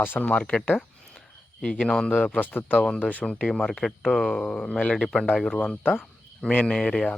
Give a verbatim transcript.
Hassan market ಈಗಿನ ಒಂದು ಪ್ರಸ್ತುತ ಒಂದು ಶುಂಠಿ ಮಾರ್ಕೆಟ್ಟು ಮೇಲೆ ಡಿಪೆಂಡ್ ಆಗಿರುವಂಥ ಮೇನ್ ಏರಿಯಾ.